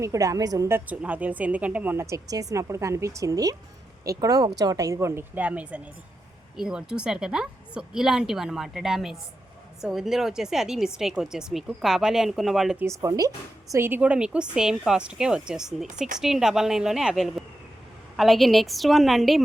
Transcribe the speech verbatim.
మీకు డ్యామేజ్ ఉండొచ్చు నాకు తెలిసి, ఎందుకంటే మొన్న చెక్ చేసినప్పుడు కనిపించింది ఎక్కడో ఒక చోట. ఇదిగోండి డ్యామేజ్ అనేది, ఇదిగోండి చూసారు కదా. సో ఇలాంటివి అనమాట డ్యామేజ్. సో ఇందులో వచ్చేసి అది మిస్టేక్ వచ్చేసి మీకు కావాలి అనుకున్న వాళ్ళు తీసుకోండి. సో ఇది కూడా మీకు సేమ్ కాస్ట్కే వచ్చేస్తుంది, సిక్స్టీన్ డబల్ నైన్లోనే అవైలబుల్. అలాగే నెక్స్ట్ వన్ అండి